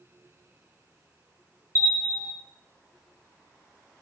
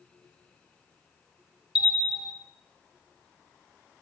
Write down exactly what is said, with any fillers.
(no speech)